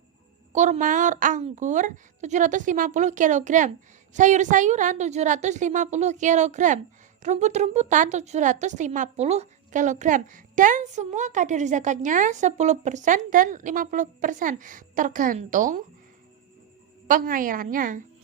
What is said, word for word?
kurma anggur tujuh ratus lima puluh kilogram, sayur-sayuran tujuh ratus lima puluh kilogram, rumput-rumputan tujuh ratus lima puluh kilogram, dan semua kadar zakatnya sepuluh persen dan lima puluh persen tergantung pengairannya.